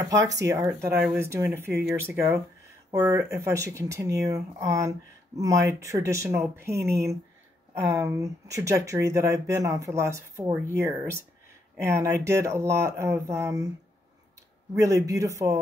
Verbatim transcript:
epoxy art that I was doing a few years ago, or if I should continue on my traditional painting um, trajectory that I've been on for the last four years. And I did a lot of um, really beautiful